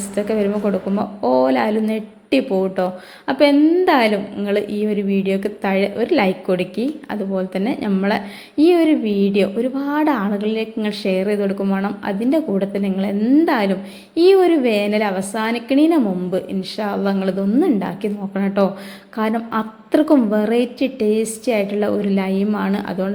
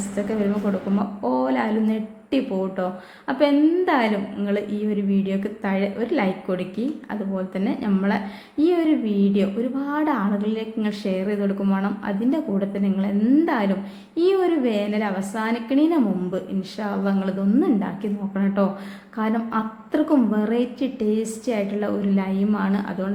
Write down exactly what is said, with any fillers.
ഗസ്റ്റൊക്കെ വരുമ്പോൾ കൊടുക്കുമ്പോൾ ഓലായാലും നെട്ടിപ്പോവും കേട്ടോ. അപ്പോൾ എന്തായാലും നിങ്ങൾ ഈ ഒരു വീഡിയോക്ക് താഴെ ഒരു ലൈക്ക് കൊടുക്കി. അതുപോലെ തന്നെ നമ്മളെ ഈ ഒരു വീഡിയോ ഒരുപാട് ആളുകളിലേക്ക് നിങ്ങൾ ഷെയർ ചെയ്ത് കൊടുക്കും വേണം. അതിൻ്റെ കൂടെ തന്നെ നിങ്ങൾ എന്തായാലും ഈ ഒരു വേനൽ അവസാനിക്കുന്നതിന് മുമ്പ് ഇൻഷാ അല്ലാഹ് നിങ്ങളിതൊന്നും ഉണ്ടാക്കി നോക്കണം കേട്ടോ. കാരണം അത്രക്കും വെറൈറ്റി ടേസ്റ്റി ആയിട്ടുള്ള ഒരു ലൈമാണ്. അതുകൊണ്ട്